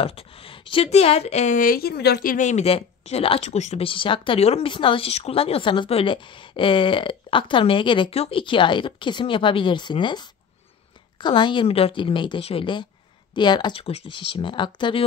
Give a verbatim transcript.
dört. Şimdi diğer e, yirmi dört ilmeğimi de şöyle açık uçlu beş şişe aktarıyorum. Misinalı şiş kullanıyorsanız böyle e, aktarmaya gerek yok. İkiye ayırıp kesim yapabilirsiniz. Kalan yirmi dört ilmeği de şöyle diğer açık uçlu şişime aktarıyorum.